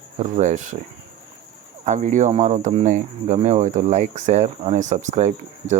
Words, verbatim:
રહેશે. આ વિડીયો અમારો તમને ગમ્યો હોય તો લાઈક, શેર અને સબસ્ક્રાઈબ જરૂર